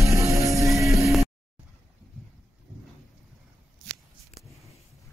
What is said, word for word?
(no speech)